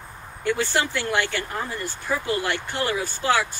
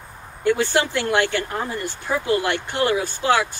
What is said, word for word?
It was something like an ominous purple-like color of sparks